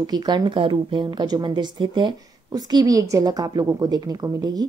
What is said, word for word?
जो कि कर्ण का रूप है, उनका जो मंदिर स्थित है, उसकी भी एक झलक आप लोगों को देखने को मिलेगी।